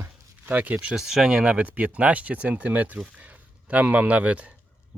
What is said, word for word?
takie przestrzenie nawet piętnaście centymetrów. Tam mam nawet